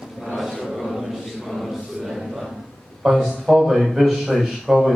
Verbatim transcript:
Państwowej Wyższej Szkoły